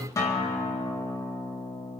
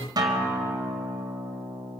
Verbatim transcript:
(no speech)